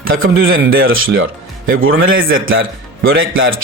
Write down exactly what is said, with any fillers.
takım düzeninde yarışılıyor ve gurme lezzetler, börekler,